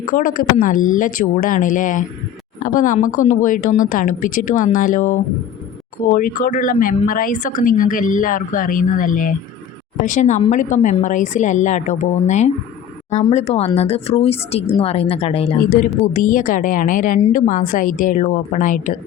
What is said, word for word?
കോഴിക്കോടൊക്കെ ഇപ്പം നല്ല ചൂടാണല്ലേ. അപ്പോൾ നമുക്കൊന്ന് പോയിട്ടൊന്ന് തണുപ്പിച്ചിട്ട് വന്നാലോ? കോഴിക്കോടുള്ള മെമ്മറൈസൊക്കെ നിങ്ങൾക്ക് എല്ലാവർക്കും അറിയുന്നതല്ലേ. പക്ഷെ നമ്മളിപ്പോൾ മെമ്മറൈസിലല്ല കേട്ടോ പോകുന്നത്. നമ്മളിപ്പോൾ വന്നത് ഫ്രൂട്ട് സ്റ്റിക്ക് എന്ന് പറയുന്ന കടയിലാണ്. ഇതൊരു പുതിയ കടയാണ്, രണ്ട് മാസമായിട്ടേ ഉള്ളൂ ഓപ്പൺ ആയിട്ട്.